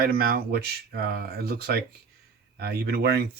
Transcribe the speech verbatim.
right amount, which uh, it looks like uh, you've been wearing